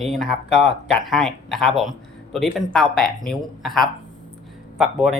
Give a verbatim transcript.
นี้นะครับก็จัดให้นะครับผมตัวนี้เป็นเตาแปดนิ้วนะครับฝักบัวใน